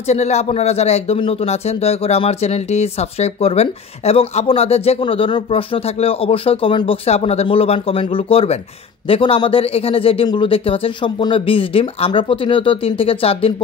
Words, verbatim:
চ্যানেলে আপনারা যারা একদমই নতুন আছেন দয়া করে আমার চ্যানেলটি সাবস্ক্রাইব করবেন এবং আপনাদের যে কোনো ধরনের প্রশ্ন থাকলে অবশ্যই কমেন্ট বক্সে আপনাদের মূল্যবান কমেন্টগুলো করবেন। দেখুন আমাদের এখানে যে ডিমগুলো দেখতে পাচ্ছেন সম্পূর্ণ বীজ ডিম। আমরা প্রতিনিয়ত তিন থেকে চার দিন